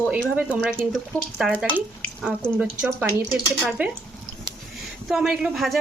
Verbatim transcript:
তো এইভাবে তোমরা কিন্তু খুব তাড়াতাড়ি কুমড়োর চপ বানিয়ে ফেলতে পারবে। তো আমার এগুলো ভাজা